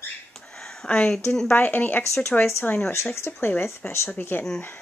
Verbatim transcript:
I didn't buy any extra toys till I knew what she likes to play with, but she'll be getting